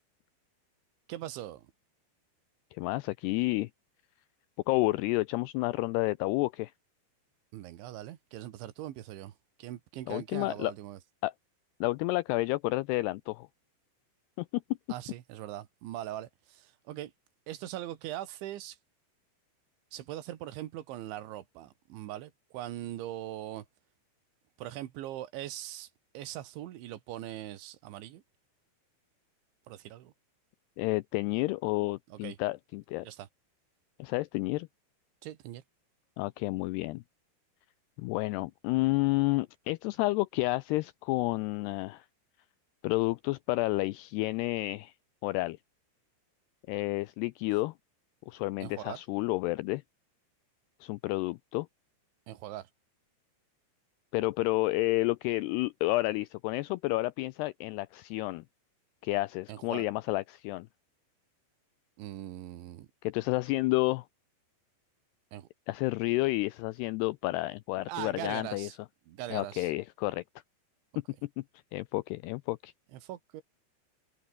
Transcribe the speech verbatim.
¿Qué pasó? ¿Qué más? Aquí, un poco aburrido. ¿Echamos una ronda de tabú o qué? Venga, dale. ¿Quieres empezar tú o empiezo yo? ¿Quién, quién, La quién última, acabó la la, última vez? la, la última la acabé yo, acuérdate del antojo. Ah, sí, es verdad. Vale, vale. Ok, esto es algo que haces. Se puede hacer, por ejemplo, con la ropa, ¿vale? Cuando, por ejemplo, es, es azul y lo pones amarillo, por decir algo. Eh, teñir o Ok, ya tintar, tintear. está. ¿Sabes teñir? Sí, teñir. Ok, muy bien. Bueno, mm, esto es algo que haces con eh, productos para la higiene oral. Es líquido, usualmente es Enjuagar. azul o verde. Es un producto. Enjuagar. Pero, pero eh, lo que, l- ahora listo con eso, pero ahora piensa en la acción que haces. ¿Cómo le Enjuagar. llamas a la acción? Que tú estás haciendo, haces ruido y estás haciendo para enjuagar tu Ah, garganta y gárgaras. eso. Ok, Gárgaras. es correcto. Ok. Enfoque, enfoque. Enfoque.